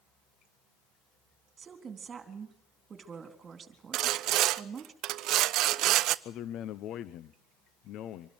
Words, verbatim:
Silk and satin, which were, of course, important, were much... Other men avoid him, knowing